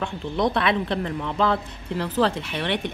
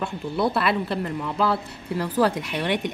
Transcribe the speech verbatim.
ورحمة الله. تعالوا نكمل مع بعض في موسوعة الحيوانات